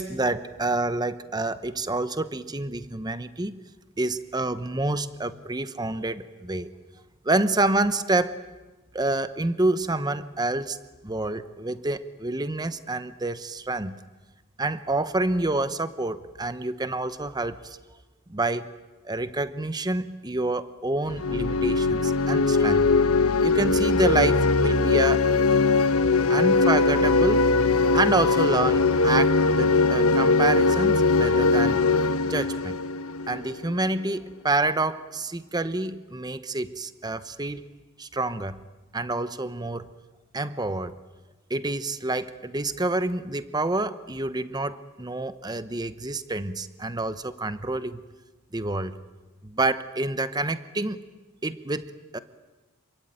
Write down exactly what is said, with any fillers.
that uh, like uh, it's also teaching the humanity is a most a pre-founded way. When someone step uh, into someone else's world with a willingness and their strength and offering your support, and you can also help by recognition your own limitations and strength. You can see the life will be a unforgettable and also learn act with uh, comparisons rather than judgment. And the humanity paradoxically makes it uh, feel stronger and also more empowered. It is like discovering the power you did not know uh, the existence and also controlling the world, but in the connecting it with uh,